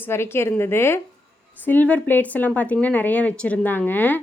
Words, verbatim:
வரைக்கும் இருந்தது. Silver plates எல்லாம் பார்த்திங்கன்னா நிறைய வச்சுருந்தாங்க.